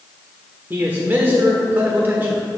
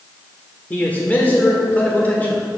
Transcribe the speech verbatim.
He is Minister of Plenipotentiary.